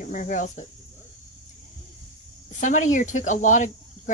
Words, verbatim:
I don't remember who else, but somebody here took a lot of